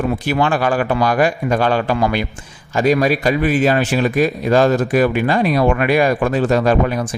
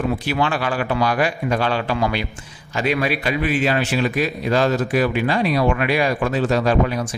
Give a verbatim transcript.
ஒரு முக்கியமான காலகட்டமாக இந்த காலகட்டம் அமையும். அதே மாதிரி கல்வி ரீதியான விஷயங்களுக்கு ஏதாவது இருக்குது அப்படின்னா நீங்கள் உடனடியாக குழந்தைகளுக்கு தகுந்தாற்போல் நீங்கள்